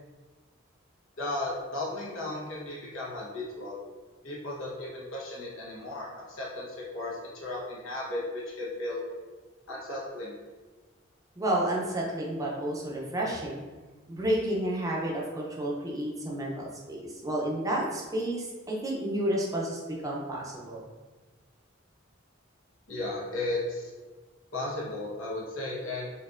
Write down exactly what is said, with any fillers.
The doubling down can be become habitual. People don't even question it anymore. Acceptance requires interrupting habit, which can feel unsettling. Well, unsettling but also refreshing. Breaking a habit of control creates a mental space. Well, in that space, I think new responses become possible. Yeah, it's possible, I would say. And